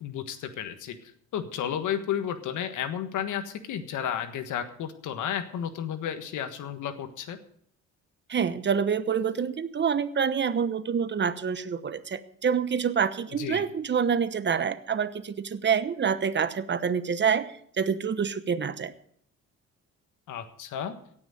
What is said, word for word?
বুঝতে পেরেছি। তো জলবায়ু পরিবর্তনে এমন প্রাণী আছে কি যারা আগে যা করতো না এখন নতুনভাবে সেই আচরণগুলা করছে? হ্যাঁ, জলবায়ু পরিবর্তন কিন্তু অনেক প্রাণী এমন নতুন, নতুন আচরণ শুরু করেছে। যেমন কিছু পাখি জি। কিন্তু এখন ঝরনার নিচে দাঁড়ায়। আবার কিছু, কিছু ব্যাঙ রাতে গাছের পাতার নিচে যায় যাতে দ্রুত শুকিয়ে না যায়। আচ্ছা।